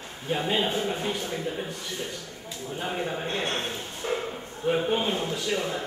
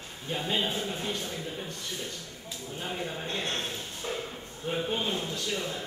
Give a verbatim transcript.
Για μένα πρέπει να φύγει στα πενήντα πέντε στις σύνταξη. Μιλάμε για τα βαριά. Το επόμενο μεσαίο